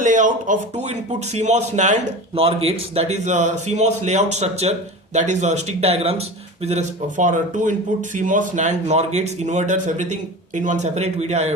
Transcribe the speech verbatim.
layout of two input C MOS NAND NOR gates, that is uh, C MOS layout structure, that is uh, stick diagrams with for uh, two input C MOS NAND NOR gates, inverters, everything in one separate video I